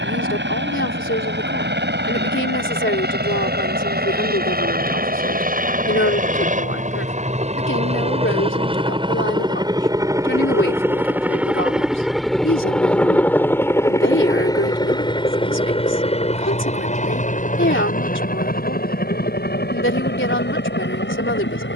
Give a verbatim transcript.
used up all the officers of the court, and it became necessary to draw upon some of the under-government officers in order to keep the line perfect. The king now arose and took up the line of march, turning away from the country of the Gauls. These are men. They are a great menace, he speaks. Consequently, they are much more important, and that he would get on much better in some other business.